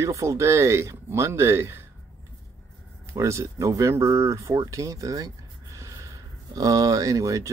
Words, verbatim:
Beautiful day, Monday. What is it, November fourteenth, I think? Uh, anyway,